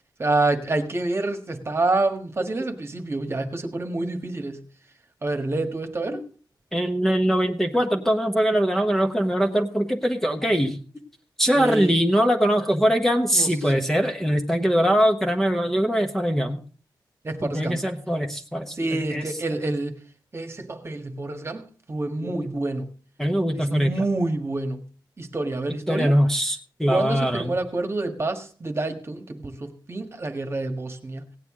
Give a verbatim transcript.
O sea, hay que ver, está fáciles al principio, ya después se ponen muy difíciles. A ver, lee tú esta, a ver. En el noventa y cuatro, Tom Hanks fue galardonado con el Oscar al mejor actor. ¿Por qué película? Ok. Charlie, no la conozco. Forrest Gump, sí Uf, puede ser. En el estanque dorado, caramelo. Yo creo que es Forrest Gump. es Forrest Tiene que Gump. ser Forrest, Forrest. Sí, es que Es- el, el- ese papel de Forrest Gump fue muy bueno. A mí me gusta Es Forrest Gump. muy bueno. Historia, a ver, Historia historia. nos ¿Cuándo se firmó el clavaron. acuerdo de paz de Dayton que puso fin a la guerra de Bosnia?